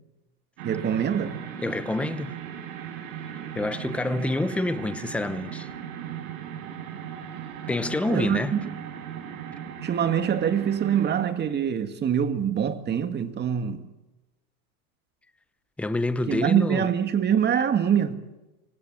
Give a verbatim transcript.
Recomenda? Eu recomendo. Eu acho que o cara não tem um filme ruim, sinceramente. Tem os que eu não vi, né? Ultimamente é até difícil lembrar, né? Que ele sumiu um bom tempo, então. Eu me lembro O que mais dele me vem à no. mente mesmo é a Múmia.